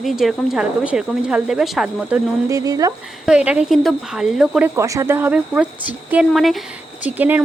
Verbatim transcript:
যেরকম ঝাল করবে সেরকমই ঝাল দেবে, স্বাদ মতো নুন দিয়ে দিলাম। তো এটাকে কিন্তু ভালো করে কষাতে হবে, পুরো চিকেন মানে চিকেনের